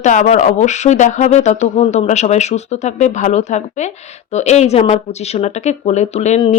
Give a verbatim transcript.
আবার অবশ্যই দেখা হবে। ততক্ষণ তোমরা সবাই সুস্থ থাকবে, ভালো থাকবে। তো এই যে আমার পুচি সোনাটাকে কোলে তুলে